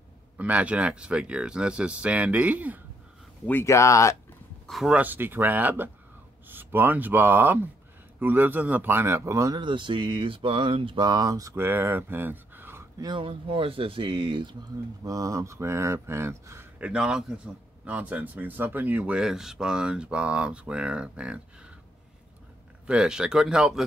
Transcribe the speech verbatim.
Imaginext figures. And this is Sandy. We got Krusty Krab, SpongeBob, who lives in the pineapple under the sea, SpongeBob SquarePants. You know, what is the sea? SpongeBob SquarePants. It's not nonsense. It means something you wish, SpongeBob SquarePants. Fish. I couldn't help the